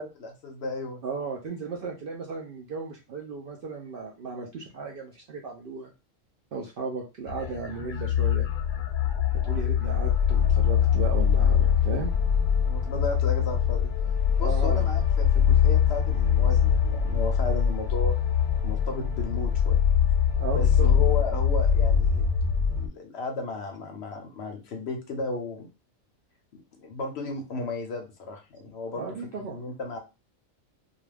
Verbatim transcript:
الاحساس ده، ايوه. اه تنزل مثلا تلاقي مثلا الجو مش حلو، مثلا ما, ما عملتوش حاجه، ما فيش حاجه تعملوها انت واصحابك، القعده ممله شويه، فتقول يا ريتني قعدت واتفرجت بقى ولا فاهم. ما ضيعت الاجازه على الفاضي. بص آه. انا معاك في الجزئيه بتاعت الموازنه، يعني هو فعلا الموضوع مرتبط بالمود شويه، بس هو هو يعني القعده مع مع مع, مع في البيت كده و برضه ليه مميزات بصراحه، يعني هو برضه في طبعا انت مع